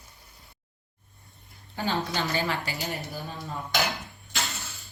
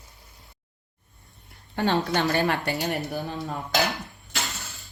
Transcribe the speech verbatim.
അപ്പം നമുക്ക് നമ്മുടെ മത്തങ്ങ വെന്തോന്നൊന്ന് നോക്കാം.